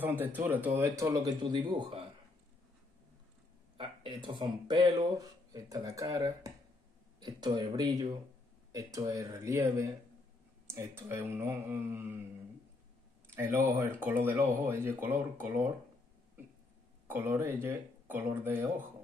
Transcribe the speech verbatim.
son texturas, todo esto es lo que tú dibujas. Estos son pelos, esta es la cara, esto es el brillo, esto es el relieve, esto es un, un, el ojo, el color del ojo, ella color, color, color ella, color de ojo.